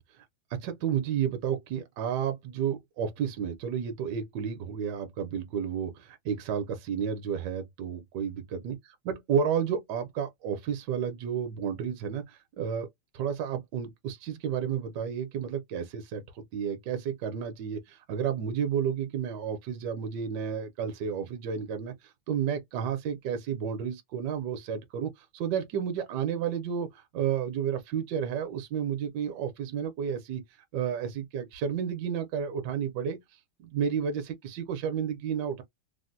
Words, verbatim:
अच्छा, तो मुझे ये बताओ कि आप जो ऑफिस में, चलो ये तो एक कुलीग हो गया आपका, बिल्कुल वो एक साल का सीनियर जो है, तो कोई दिक्कत नहीं। बट ओवरऑल जो आपका ऑफिस वाला जो बाउंड्रीज है ना, अ, थोड़ा सा आप उन उस चीज़ के बारे में बताइए कि मतलब कैसे सेट होती है, कैसे करना चाहिए। अगर आप मुझे बोलोगे कि मैं ऑफिस, जब मुझे नया कल से ऑफिस ज्वाइन करना है, तो मैं कहाँ से कैसी बाउंड्रीज को ना वो सेट करूँ, सो दैट कि मुझे आने वाले जो अ, जो मेरा फ्यूचर है उसमें मुझे कोई ऑफिस में ना कोई ऐसी अ, ऐसी क्या शर्मिंदगी ना कर उठानी पड़े, मेरी वजह से किसी को शर्मिंदगी ना उठा